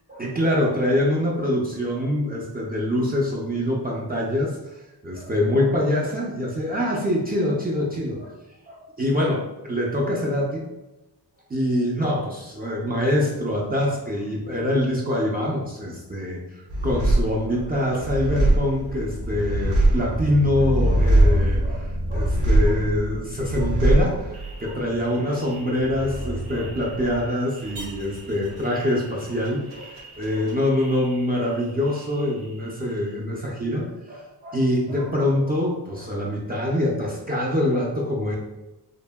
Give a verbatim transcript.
Y claro, traían una producción este, de luces, sonido, pantallas, este, muy payasa, y así, ah, sí, chido, chido, chido. Y bueno, le toca a Cerati, y no, pues eh, maestro, atasque, y era el disco Ahí Vamos, este, con su ondita cyberpunk, este, platino, eh, este, sesentera, que traía unas sombreras este, plateadas y este, traje espacial. Eh, no, no, no, maravilloso en, ese, en esa gira. Y de pronto, pues a la mitad y atascado el vato como en